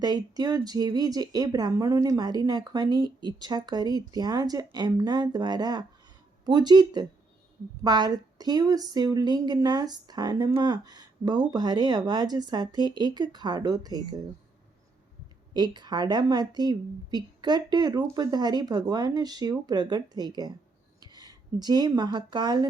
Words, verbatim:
દૈત્યો જેવી જ એ બ્રાહ્મણોને મારી નાખવાની ઈચ્છા કરી ત્યાં જ એમના દ્વારા પૂજિત પાર્થિવ શિવલિંગના સ્થાનમાં બહુ ભારે અવાજ સાથે એક ખાડો થઈ ગયો. એ ખાડામાંથી વિકટ રૂપધારી ભગવાન શિવ પ્રગટ થઈ ગયા, જે મહાકાલ